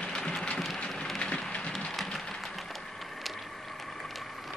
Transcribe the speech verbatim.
(no speech)